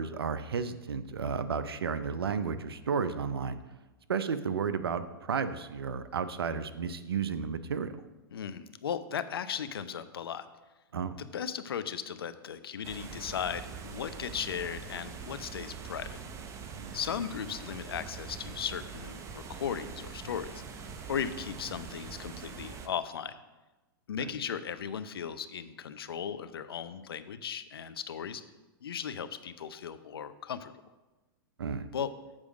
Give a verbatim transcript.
are hesitant uh, about sharing their language or stories online, especially if they're worried about privacy or outsiders misusing the material. Mm, well, that actually comes up a lot. Oh, The best approach is to let the community decide what gets shared and what stays private. Some groups limit access to certain recordings or stories, or even keep some things completely offline. Making sure everyone feels in control of their own language and stories usually helps people feel more comfortable. right. Well,